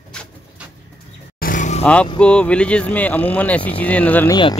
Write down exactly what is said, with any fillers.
आपको विलेजेस में अमूमन ऐसी चीज़ें नज़र नहीं आती।